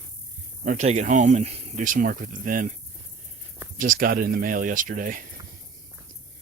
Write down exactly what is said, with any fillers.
I'm going to take it home and do some work with it then. Just got it in the mail yesterday.